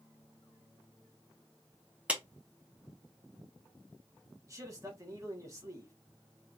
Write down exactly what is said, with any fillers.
Should have stuffed a needle in your sleeve.